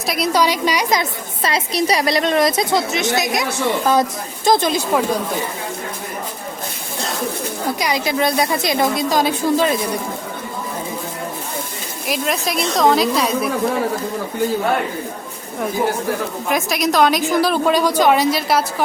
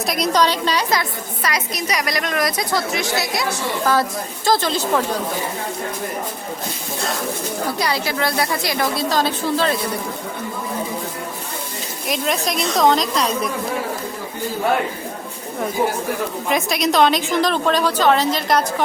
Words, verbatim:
এটা কিন্তু অনেক নাইস আর সাইজ কিন্তু অ্যাভেলেবেল রয়েছে ছত্রিশ থেকে চৌচল্লিশ পর্যন্ত। ওকে, আরেকটা ড্রেস দেখাচ্ছি, এটাও কিন্তু অনেক সুন্দর। এই যে দেখুন, এই ড্রেসটা কিন্তু অনেক নাইস। দেখুন ড্রেসটা কিন্তু অনেক সুন্দর, উপরে হচ্ছে অরেঞ্জের কাজ।